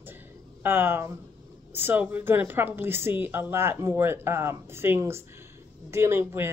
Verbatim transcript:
Um, so we're going to probably see a lot more um, things dealing with